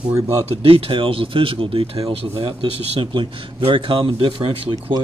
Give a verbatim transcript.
worry about the details, the physical details of that. This is simply very common differential equation.